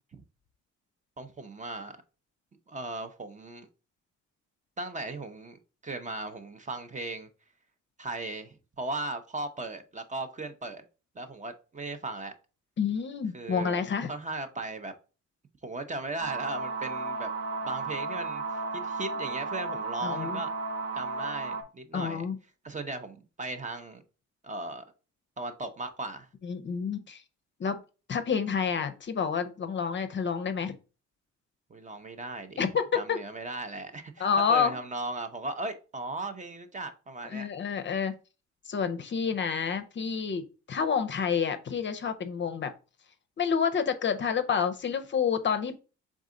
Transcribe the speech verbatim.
ของผมอ่ะเอ่อผมตั้งแต่ที่ผมเกิดมาผมฟังเพลงไทยเพราะว่าพ่อเปิดแล้วก็เพื่อนเปิดแล้วผมก็ไม่ได้ฟังแล้วอืมคือวงอะไรคะค่อนข้างจะไปแบบผมก็จำไม่ได้แล้วอะมันเป็นแบบบางเพลงที่มันฮิตฮิตอย่างเงี้ยเพื่อนผมร้ออ๋องมันก็จำได้นิดหอ๋อน่อยแต่ส่วนใหญ่ผมไปทางเอ่อตะวันตกมากกว่าอืมอืมแล้วถ้าเพลงไทยอ่ะที่บอกว่าร้องร้องเนี่ยเธอร้องได้ไหม อุ้ยร้องไม่ได้ดิผมจำเนื้อไม่ได้แหละ อ๋อ ถ้าเปิดเป็นทำนองอ่ะผมก็เอ้ยอ๋อเพลงนี้รู้จักประมาณเออเนี้ยเออเออส่วนพี่นะพี่ถ้าวงไทยอ่ะพี่จะชอบเป็นวงแบบไม่รู้ว่าเธอจะเกิดทันหรือเปล่าซิลฟูตอนที่